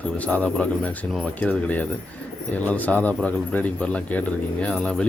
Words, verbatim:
சாதா புறாக்கள் மேக்ஸிமம் வைக்கிறது கிடையாது. எல்லாரும் சாதா புறாக்கள் ப்ரீடிங் பேர்லாம் கேட்டிருக்கீங்க. அதெல்லாம் வெளி